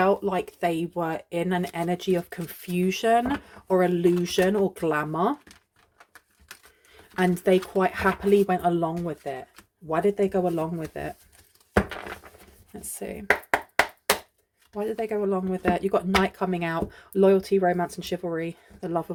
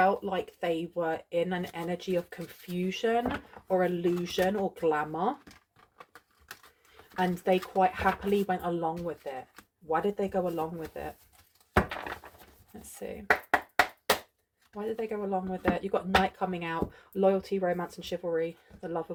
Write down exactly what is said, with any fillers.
felt like they were in an energy of confusion or illusion or glamour, and they quite happily went along with it. Why did they go along with it? Let's see. Why did they go along with it? You've got Knight coming out. Loyalty, romance and chivalry. The love of